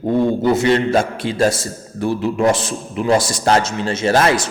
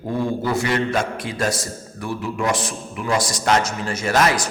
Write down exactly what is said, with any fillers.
o governo daqui da, do, do, nosso, do nosso estado de Minas Gerais,